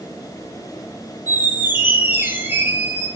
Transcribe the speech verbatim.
(no speech)